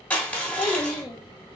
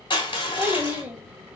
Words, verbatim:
Oh, really?